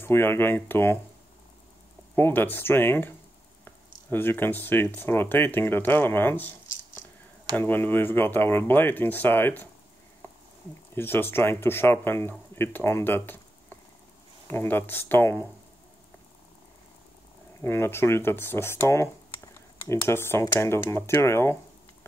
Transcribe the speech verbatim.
we are going to pull that string, as you can see it's rotating that elements, and when we've got our blade inside, it's just trying to sharpen it on that on that stone. I'm not sure if that's a stone, it's just some kind of material